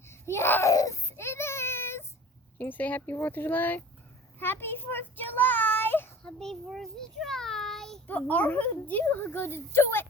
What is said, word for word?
Yes, it is. Can you say Happy fourth of July? Happy fourth of July. Happy fourth of July. But mm-hmm. Are we do going to do it?